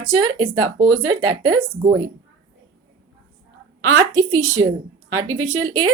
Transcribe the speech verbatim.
Departure is the opposite, that is going. Artificial. Artificial is